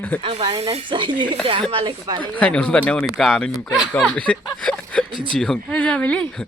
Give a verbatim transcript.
Ang bạn đang say như thế mà lại của bạn ấy. Hai nhóm bạn đang còn cả nên nụ cười con đấy. Chị chị không. Bây giờ mới đi.